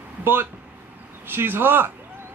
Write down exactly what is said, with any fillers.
But she's hot.